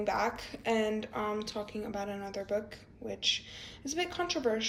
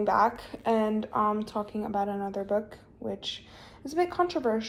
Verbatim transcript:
back and um talking about another book, which is a bit controversial.